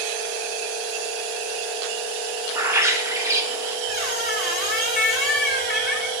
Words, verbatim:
(no speech)